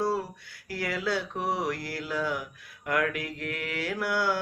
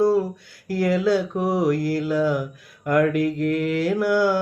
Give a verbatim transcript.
ఎలకోయిలా అడిగేనా